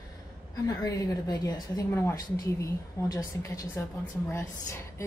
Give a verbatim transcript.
I'm not ready to go to bed yet, so I think I'm gonna watch some T V while Justin catches up on some rest.